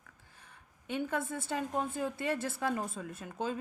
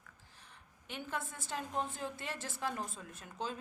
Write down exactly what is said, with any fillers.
Inconsistent कौन सी होती है? जिसका नो सॉल्यूशन, कोई भी